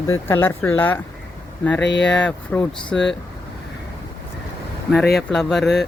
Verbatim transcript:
இது கலர்ஃபுல்லாக நிறைய ஃப்ரூட்ஸு, நிறைய ஃப்ளவரு,